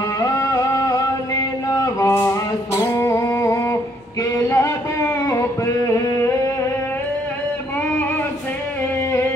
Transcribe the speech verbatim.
के लबों पर